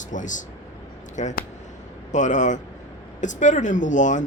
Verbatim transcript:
place. Okay? But, uh, it's better than Mulan.